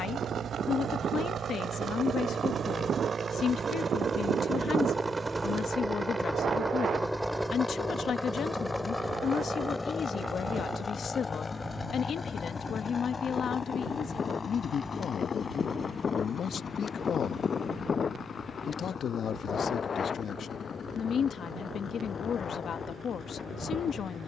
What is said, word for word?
who with a plain face and ungraceful footing seemed fearful of being too handsome unless he wore the dress of a groom, and too much like a gentleman unless he were easy where he ought to be civil, and impudent where he might be allowed to be easy. You need to be quiet, Vicky. You must be quiet. He talked aloud for the sake of distraction. In the meantime had been giving orders about the horse, soon joined